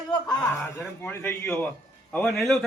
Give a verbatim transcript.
ગરમ પાણી થઈ ગયું હવે હવે નહીં લઉં